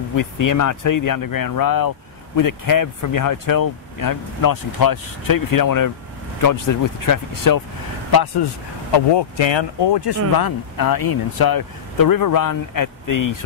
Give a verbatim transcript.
With the M R T, the underground rail, with a cab from your hotel, you know, nice and close, cheap if you don't want to dodge the, with the traffic yourself. Buses, a walk down or just mm. run uh, in. And so the river run at the